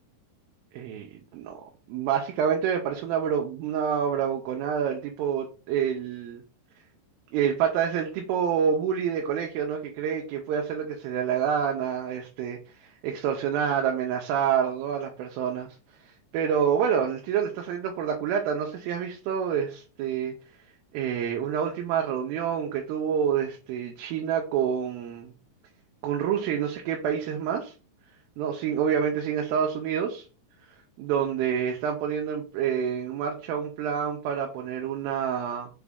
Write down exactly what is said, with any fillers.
Eh, no, básicamente me parece una, bro- una bravuconada, el tipo, el, el pata es el tipo bully de colegio, ¿no? Que cree que puede hacer lo que se le da la gana, este, extorsionar, amenazar, ¿no? A las personas. Pero bueno, el tiro le está saliendo por la culata. No sé si has visto, este, eh, una última reunión que tuvo, este, China con, con Rusia y no sé qué países más, ¿no? Sin, obviamente sin Estados Unidos, donde están poniendo en, en marcha un plan para poner una